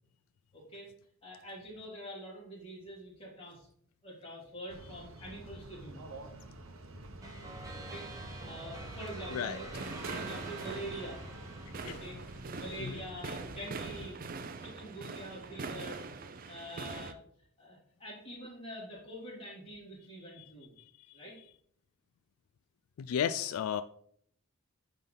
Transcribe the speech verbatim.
Okay, uh, as you know, there are a lot of diseases which are trans- uh, transferred from animals to humans. Okay, uh, for example, Right. for example, malaria. Okay, malaria, dengue, chikungunya fever, uh, uh, and even uh, the COVID nineteen which we went through, right? Yes. Uh,